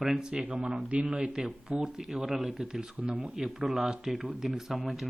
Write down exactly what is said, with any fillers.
Friends ఇక మనం దీనిలో అయితే పూర్తి వివరాలు అయితే తెలుసుకుందాము. ఎప్పుడు లాస్ట్ డేటు, దీనికి సంబంధించిన